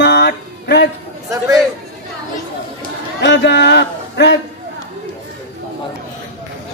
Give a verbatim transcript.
Rag. Sabi. Raga. Rag.